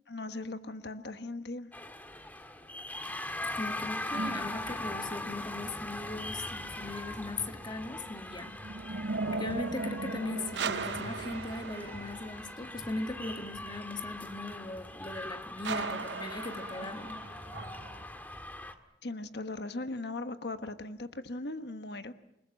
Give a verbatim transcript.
no hacerlo con tanta gente. Como creo que nada que producirlo con los amigos y familiares más cercanos, no ya. Porque obviamente creo que también si mientras más gente hay, va a haber más gasto, justamente por lo que mencionábamos antes, ¿no? Lo, lo de la comida, porque también hay que prepararlo. Tienes toda la razón, y una barbacoa para treinta personas, muero.